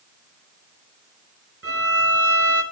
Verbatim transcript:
(no speech)